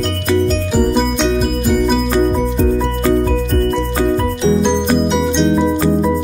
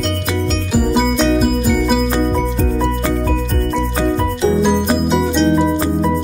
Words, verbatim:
(no speech)